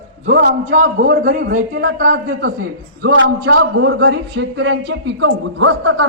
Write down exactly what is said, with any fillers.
जो आमच्या गोरगरीब रयतेला त्रास देत असेल, जो आमच्या गोरगरीब शेतकऱ्यांचे पिकं उद्ध्वस्त करत